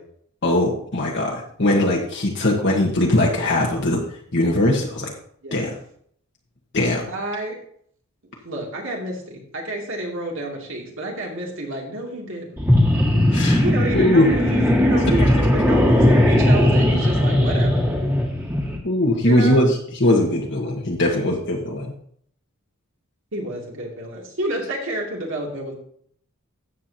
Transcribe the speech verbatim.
Oh my God. When like he took when he bleeped like half of the universe, I was like, Yeah. damn, damn. I look, I got misty. I can't say they rolled down my cheeks, but I got misty like, no, he didn't. He don't even know that he's, he don't care. Somebody don't lose him, he chose it. He's just like, whatever. Ooh, he was he Girl, was he was a good villain. He definitely was a good villain. he was a good villain. You know, that character development was